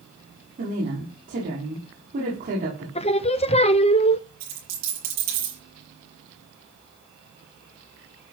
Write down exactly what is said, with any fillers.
Helena, tittering, would have cleared up the... I'm gonna be surprised.